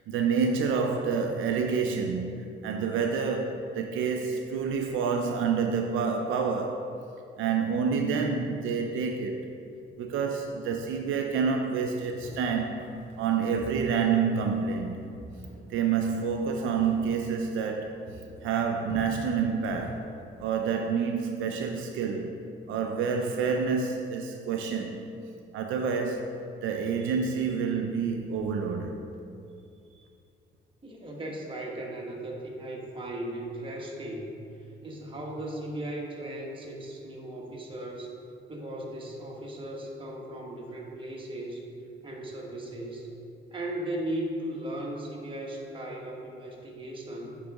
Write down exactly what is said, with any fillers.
the nature of the irrigation, and the whether the case truly falls under the po- power, and only then they take it. Because the C B I cannot waste its time on every random complaint. They must focus on cases that have national impact or that need special skill or where fairness is questioned. Otherwise, the agency will be overloaded. Yeah, that's right. And another thing I find interesting is how the C B I trains its new officers because these officers come from different places and services and they need to learn C B I style of investigation